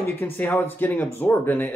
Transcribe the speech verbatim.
You can see how it's getting absorbed, and it